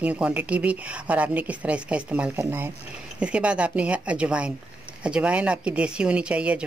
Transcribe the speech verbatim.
तीन क्वांटिटी भी, और आपने किस तरह इसका इस्तेमाल करना है। इसके बाद आपने है अजवाइन। अजवाइन आपकी देसी होनी चाहिए।